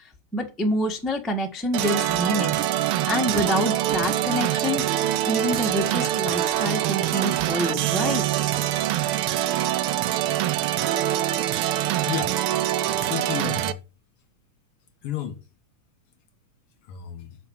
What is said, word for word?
But emotional connection gives meaning. And without that connection, even the richest lifestyle can feel hollow, right? Yes, totally right. You know, um,